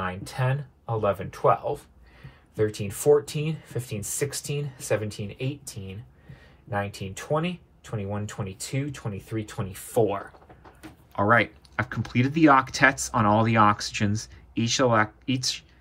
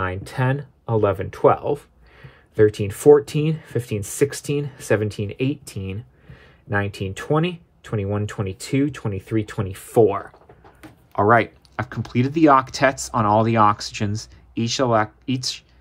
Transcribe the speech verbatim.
nine, ten, eleven, twelve, thirteen, fourteen, fifteen, sixteen, seventeen, eighteen, nineteen, twenty, twenty-one, twenty-two, twenty-three, twenty-four. All right, I've completed the octets on all the oxygens. Each, elect each